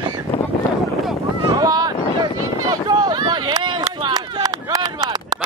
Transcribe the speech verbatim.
Go on! Go, go, go! Yes, man! Good one!